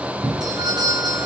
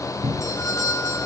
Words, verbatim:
(no speech)